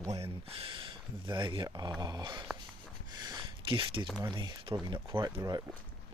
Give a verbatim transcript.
when they are gifted money, probably not quite the right